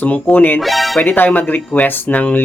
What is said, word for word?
gusto mong kunin, pwede tayo mag-request ng